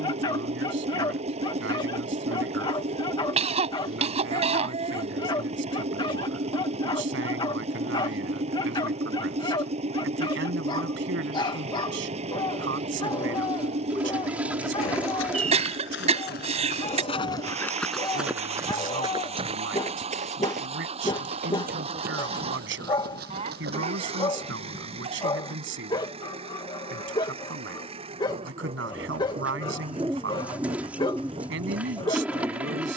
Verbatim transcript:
through your spirit, guiding us through the earth. And the angelic fingers in its tip were sang like a naiad as we progressed. At the end of what appeared in English, Hans had made a hole which had been his grandfather to rich and incomparable luxury. He rose from the stone on which he had been seated, and took up the lamp. I could not help rising and following. And in English there was